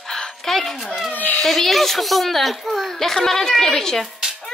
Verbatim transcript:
Kijk, we hebben Jezus gevonden. Leg hem maar in het kribbetje.